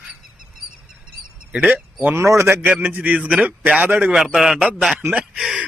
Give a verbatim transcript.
అంటే ఉన్నోడి దగ్గర నుంచి తీసుకుని పేదోడికి పెడతాడంట. దాన్ని